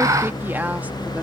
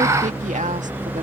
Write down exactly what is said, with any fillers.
quickly asked for the